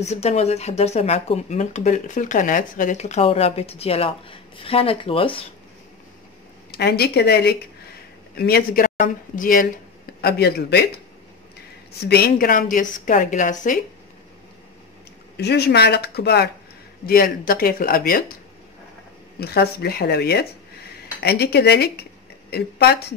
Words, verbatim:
الزبده النوازيت حضرتها معكم من قبل في القناه، غادي تلقاو الرابط ديالها في خانه الوصف. عندي كذلك مية غرام ديال ابيض البيض، سبعين غرام ديال السكر كلاصي، جوج معالق كبار ديال الدقيق الابيض الخاص بالحلويات. عندي كذلك الباط